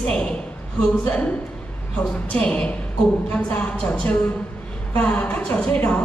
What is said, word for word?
sẽ hướng dẫn học trẻ cùng tham gia trò chơi, và các trò chơi đó